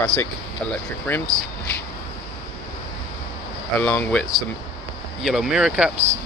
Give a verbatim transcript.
Classic electric rims, along with some yellow mirror caps.